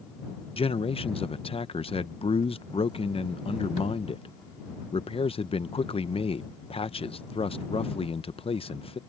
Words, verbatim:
Generations of attackers had bruised, broken, and undermined it. Repairs had been quickly made, patches thrust roughly into place and fit